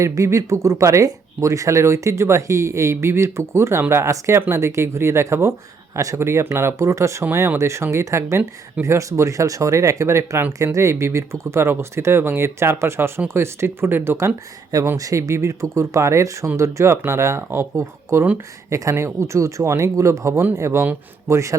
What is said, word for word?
বিবির পুকুর পাড়ে বরিশালের ঐতিহ্যবাহী এই বিবির পুকুর আমরা আজকে আপনাদেরকে ঘুরিয়ে দেখাবো। আশা করি আপনারা পুরোটার সময় আমাদের সঙ্গেই থাকবেন। ভিউয়ার্স, বরিশাল শহরের একেবারে প্রাণকেন্দ্রে এই বিবির পুকুর পাড় অবস্থিত এবং এর চারপাশে অসংখ্য স্ট্রিট ফুডের দোকান এবং সেই বিবির পুকুর পাড়ের সৌন্দর্য আপনারা উপভোগ করুন। এখানে উঁচু উঁচু অনেকগুলো ভবন এবং বরিশাল